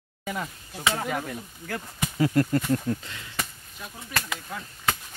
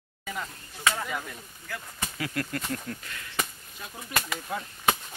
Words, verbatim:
ना